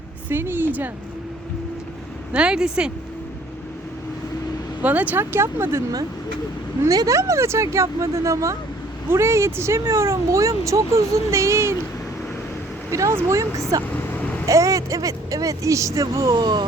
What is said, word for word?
Seni yiyeceğim. Neredesin? Bana çak yapmadın mı? Neden bana çak yapmadın ama? Buraya yetişemiyorum. Boyum çok uzun değil. Biraz boyum kısa. Evet, evet, evet. İşte bu.